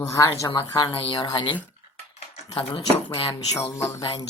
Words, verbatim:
Harca makarna yiyor Halil. Tadını çok beğenmiş olmalı bence.